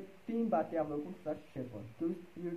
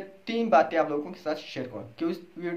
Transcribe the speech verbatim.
तीन बातें आप लोगों के साथ शेयर करूँ कि उस